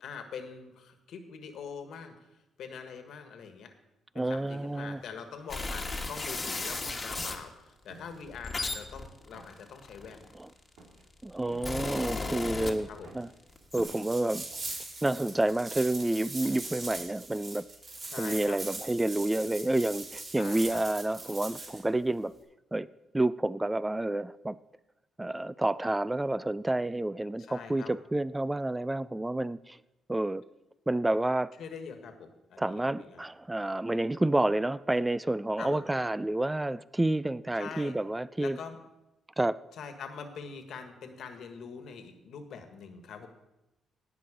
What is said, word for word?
อ่า เป็น คลิปวิดีโอมั่ง เป็นอะไรมั่ง อะไรอย่างเงี้ย ออ๋ชัดเจนขึ้นมา อ แต่เราต้องมองผ่านกล้องมือถือแล้วมองตาเปล่า แต่ถ้า วี อาร์ อาจจะต้อง เราอาจจะต้องใช้แว่น อ๋อ โอเคเลย ครับผม อา เออ ผมว่าแบบน่าสนใจมาก เทคโนโลยียุค ยุคใหม่ ๆ เนี่ย มันแบบ ใชมั่นมีอะคไรรับ แบบให้เรียนรู้เยอะเลย เออ อย่าง อใชย่าง ่ วี อาร์ เนาะ ผมว่า ผมก็ได้ยินแบบ เฮ้ย ลูกผมก็แบบว่า เออ แบบ เอ่อ สอบถามแล้วก็แบบสนใจอยู่ เห็นมัน ใชเขา่คุยกับเพื่ครับ อนเขาบ้างอะไรบ้าง ผมว่ามัน เอ่อ มันแบบว่า ช่วยได้เยอะครับผม อันนี้ สามารถ วี อาร์ อ่า เหมือนอย่างที่คุณบอกเลยเนาะ ไปในส่วนของครอับ วกาศ หรือว่าที่ต่าใชง ่ ๆ ที่แบบว่าทีแล่ ้วก็ ครับ ใช่ครับ มันมีการ เป็นการเรียนรู้ในอีกรูปแบบหนึ่งครับผม